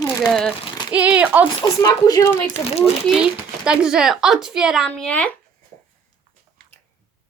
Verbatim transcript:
mówię. I od, o smaku zielonej cebulki. Także otwieram je.